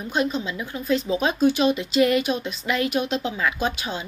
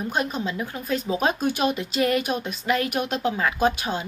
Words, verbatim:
ឃើញ comment នៅក្នុង Facebook គឺចូលទៅជេរចូលទៅស្ដីចូលទៅប្រមាថគាត់ច្រើន